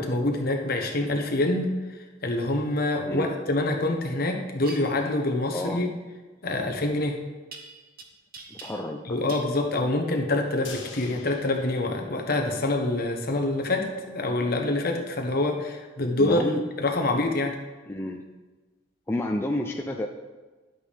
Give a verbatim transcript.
موجود هناك بعشرين ألف ين، اللي هم وقت ما أنا كنت هناك دول يعادلوا بالمصري آه ألفين جنيه. بتهرج. أو اه بالظبط، أو ممكن تلات آلاف بالكتير، يعني تلات آلاف جنيه وق- وقتها، ده السنة السنة اللي فاتت أو اللي قبل اللي فاتت، فاللي هو ما بالدولار هم رقم عبيط يعني. مم. هم عندهم مشكلة